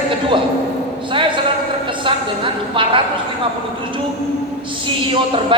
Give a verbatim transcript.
Kedua, saya selalu terkesan dengan empat ratus lima puluh tujuh C E O terbaik